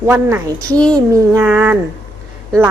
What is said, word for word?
วันไหนที่มีงานห